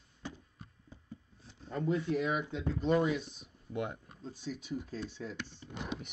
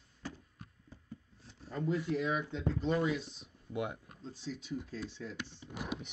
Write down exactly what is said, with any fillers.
I'm with you, Eric. That'd be glorious. What? Let's see two case hits.